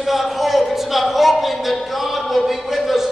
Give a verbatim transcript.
about hope. It's about hoping that God will be with us